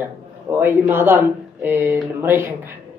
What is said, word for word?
oo ay imaadaan Mareykanka